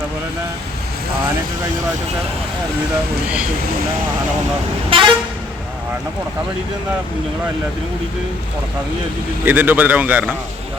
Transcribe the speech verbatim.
അതുപോലെ തന്നെ ആനയൊക്കെ കഴിഞ്ഞ പ്രാവശ്യമൊക്കെ ഇറങ്ങിയത് ഒരു കുറച്ച് ദിവസം മുന്നേ ആന വന്നായിരുന്നു. ആന കൊടുക്കാൻ വേണ്ടിയിട്ട് എന്താ കുഞ്ഞുങ്ങളോ എല്ലാത്തിനും കൂടിയിട്ട് കൊടുക്കാമെന്ന് വിചാരിച്ചിട്ടുണ്ട്. ഇതിൻ്റെ ഉപദ്രവം കാരണം